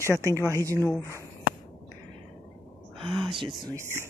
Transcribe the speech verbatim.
Já tem que varrer de novo. Ah, Jesus.